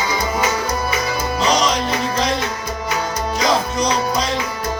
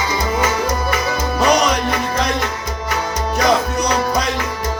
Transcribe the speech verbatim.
Malin gayb, kâh yok pay.